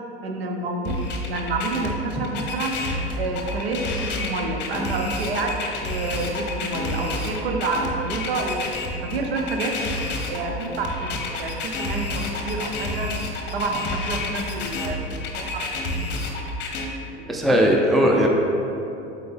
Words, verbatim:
من موجود يعني معمول من الخشب مثلا سرير ميه، فانت مش قاعد في ميه او بتاكل على الخريطه ومفيش بقى حاجات تطلع تحس يعني كتير او حاجه طبعا بتحصل في نفس بس هاي هو